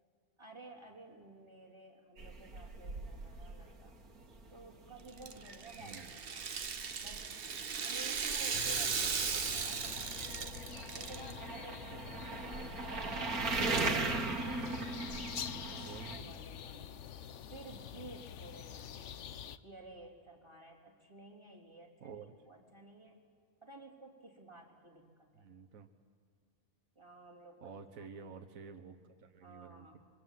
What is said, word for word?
अरे अभी मेरे हम लोग के साथ में भी जाना था लड़का, तो काफ़ी बहुत बढ़िया बैग है। बट हमेशा एक ही रखते हैं, पता नहीं इतना बैग रखते हैं कि पता नहीं कहाँ कहाँ बोल नहीं पाते हैं। फिर भी बोलते हैं कि अरे सरकार है अच्छी नहीं है, ये अच्छा नहीं है, और वो अच्छा नहीं है। पता नहीं इसको किस बात की दिक्कत है, हम्म, तो क्या हम लोग को और इंसान चाहिए और चाहिए, भूख खत्म ही नहीं हो रही इनकी। हाँ